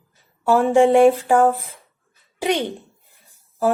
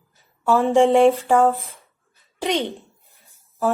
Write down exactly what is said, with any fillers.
on the left of tree.